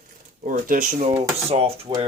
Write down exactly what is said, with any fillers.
or additional software